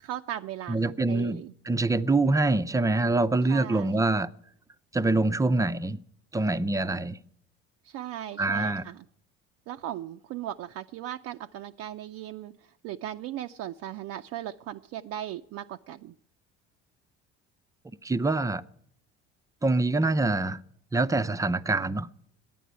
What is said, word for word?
เข้าตามเวลาเหมือนจขะเปองต็น ได้เลย เป็น schedule ให้ใช่ไหม? แล้วเราก็เใลชือกลง่ ว่า จะไปลงช่วงไหน ตรงไหนมีอะไร ใช่ อใช่ค่า ะ แล้วของคุณหมวกล่ะคะ คิดว่าการออกกำลังกายในยิม หรือการวิ่งในสวนสาธารณะช่วยลดความเครียดได้มากกว่ากัน? ผมคิดว่า ตรงนี้ก็น่าจะแล้วแต่สถานการณ์เนาะ